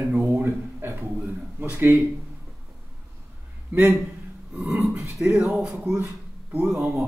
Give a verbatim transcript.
nogle af budene. Måske. Men stillet over for Guds bud om at